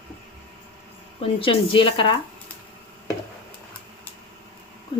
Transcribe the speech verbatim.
కొంచెం జీలకర్ర,